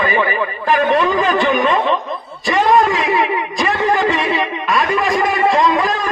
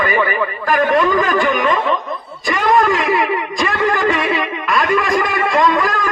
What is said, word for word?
তার বন্ধুদের জন্য যে যে বিজেপি আদিবাসীদের জঙ্গলের